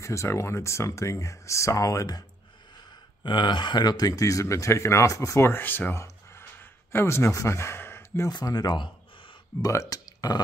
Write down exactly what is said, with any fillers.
because I wanted something solid. Uh, I don't think these have been taken off before, so that was no fun. No fun at all. But